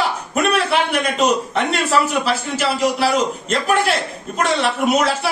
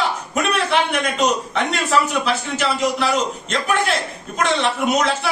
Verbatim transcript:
పుణ్యమైన కార్యం జరిగినట్టు అన్ని సమస్యలు పరిష్కరించామని చెబుతున్నారు. ఎప్పటికే ఇప్పుడు మూడు లక్షల